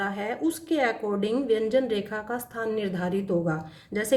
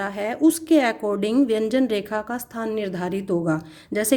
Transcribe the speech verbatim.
है उसके अकॉर्डिंग व्यंजन रेखा का स्थान निर्धारित होगा। जैसे